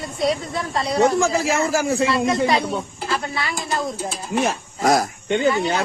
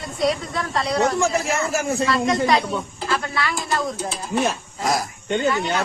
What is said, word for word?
பொதுமக்களுக்கு யாருக்காரங்க செய்யணும்? அப்ப நாங்க என்ன ஊருக்காரங்க தெரியாது.